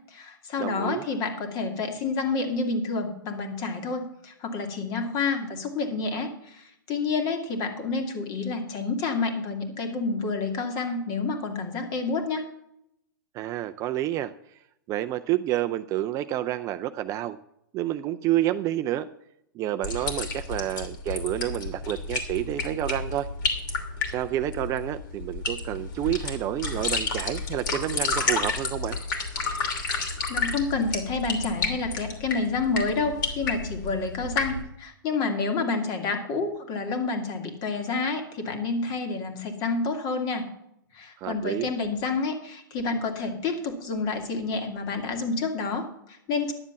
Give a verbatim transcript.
Sau Đồng đó ý. thì bạn có thể vệ sinh răng miệng như bình thường bằng bàn chải thôi, hoặc là chỉ nha khoa và xúc miệng nhẹ ấy. Tuy nhiên ấy, thì bạn cũng nên chú ý là tránh chà mạnh vào những cái vùng vừa lấy cao răng nếu mà còn cảm giác ê buốt nhá. À, có lý nha. Vậy mà trước giờ mình tưởng lấy cao răng là rất là đau, nên mình cũng chưa dám đi nữa. Nhờ bạn nói mà chắc là vài bữa nữa mình đặt lịch nha sĩ đi lấy cao răng thôi. Sau khi lấy cao răng á, thì mình có cần chú ý thay đổi loại bàn chải hay là kem đánh răng cho phù hợp hơn không bạn? Bạn không cần phải thay bàn chải hay là cái kem đánh răng mới đâu khi mà chỉ vừa lấy cao răng. Nhưng mà nếu mà bàn chải đã cũ hoặc là lông bàn chải bị tòe ra ấy, thì bạn nên thay để làm sạch răng tốt hơn nha. Còn Hợp với lý. kem đánh răng ấy, thì bạn có thể tiếp tục dùng loại dịu nhẹ mà bạn đã dùng trước đó. Nên